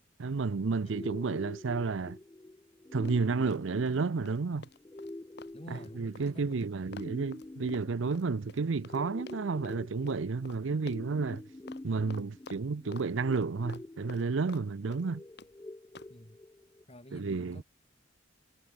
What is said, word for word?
Đó, mình mình chỉ chuẩn bị làm sao là thật nhiều năng lượng để lên lớp mà đứng thôi. Đúng À, rồi, đúng thì rồi, cái chính cái xác. việc mà dễ đi bây giờ cái đối với mình thì cái việc khó nhất đó không phải là chuẩn bị nữa mà cái việc đó là mình chuẩn chuẩn bị năng lượng thôi để mà lên lớp mà mình đứng thôi. Ừm. Rồi bây tại giờ mình vì có